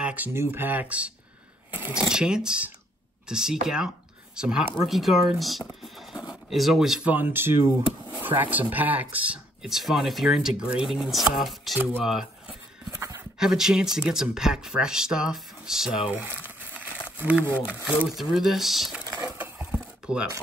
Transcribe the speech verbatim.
packs, new packs. It's a chance to seek out some hot rookie cards. It's always fun to crack some packs. It's fun if you're into grading and stuff to uh, have a chance to get some pack fresh stuff. So we will go through this, pull out